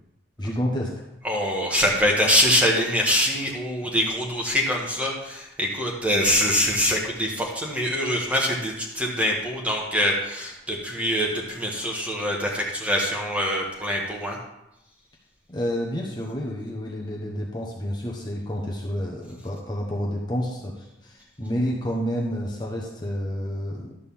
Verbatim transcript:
Gigantesque. Oh, ça devait être assez salé, merci. Oh, des gros dossiers comme ça. Écoute, euh, c'est- c'est- ça coûte des fortunes, mais heureusement, c'est déductible d'impôt. Donc, euh, depuis, euh, depuis mettre ça sur euh, ta facturation euh, pour l'impôt, hein. Euh, bien sûr, oui, oui, oui, les, les- les dépenses, bien sûr, c'est compté sur le- par, par rapport aux dépenses, mais quand même, ça reste. euh,